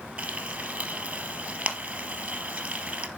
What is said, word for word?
(no speech)